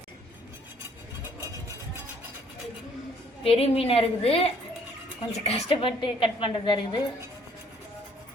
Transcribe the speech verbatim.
பெரிய மீனாக இருக்குது, கொஞ்சம் கஷ்டப்பட்டு கட் பண்ணுறதா இருக்குது.